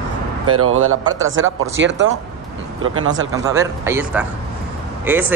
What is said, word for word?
Pero de la parte trasera, por cierto, creo que no se alcanzó a ver. Ahí está. Es